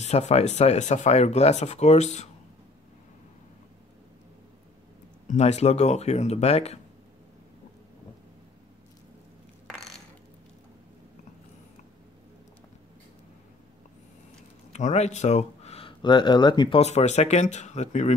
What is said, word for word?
sapphire, sapphire glass, of course. Nice logo here on the back. Alright, so let, uh, let me pause for a second. Let me